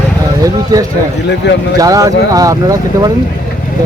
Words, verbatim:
Heavy taste, হ্যাঁ জিলেপি আপনারা যারা আসবেন আপনারা খেতে পারেন।